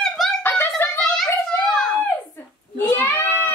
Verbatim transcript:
I got some more Christmas! Yeah!